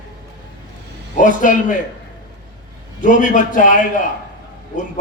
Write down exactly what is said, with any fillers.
hostel में जो भी बच्चा आएगा उन